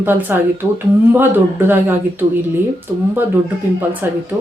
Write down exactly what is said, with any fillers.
Pimples ಆಗಿತ್ತು, ತುಂಬಾ ದೊಡ್ಡದಾಗಿ ಆಗಿತ್ತು. ಇಲ್ಲಿ ತುಂಬಾ ದೊಡ್ಡ ಪಿಂಪಲ್ಸ್ ಆಗಿತ್ತು.